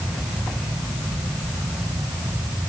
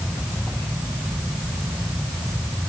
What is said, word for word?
(no speech)